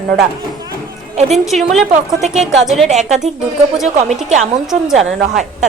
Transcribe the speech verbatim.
এদিন তৃণমূলের পক্ষ থেকে গাজলের একাধিক দুর্গাপুজো কমিটিকে আমন্ত্রণ জানানো হয়।